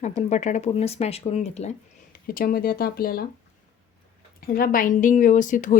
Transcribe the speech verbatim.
आपण बटाटा पूर्ण स्मॅश करून घेतला आहे. ह्याच्यामध्ये आता आपल्याला ह्याला बाइंडिंग व्यवस्थित होईल